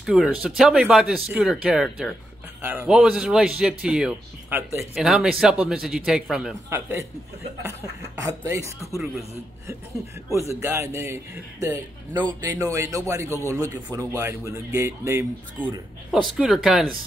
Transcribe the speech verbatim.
Scooter. So tell me about this Scooter character. I don't what know. was his relationship to you? I think and how many supplements did you take from him? I think I think Scooter was a, was a guy named that no they know ain't nobody gonna go looking for nobody with a gay named Scooter. Well, Scooter kind of